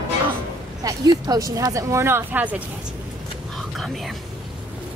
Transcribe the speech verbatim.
Oh, that youth potion hasn't worn off, has it yet? Oh, come here.